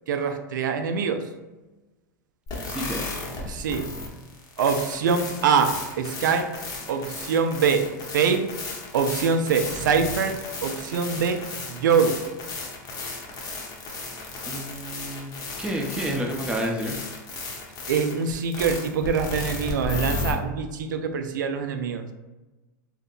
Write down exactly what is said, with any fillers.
que rastrea enemigos. Sí. Opción A, Sky. Opción B, Fate. Opción C, Cypher. Opción D, Yoru. ¿Qué, ¿Qué es lo que me acaba de decir? Es un Seeker tipo que rastrea enemigos. Lanza un bichito que persigue a los enemigos.